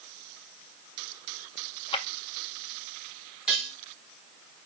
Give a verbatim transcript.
(no speech)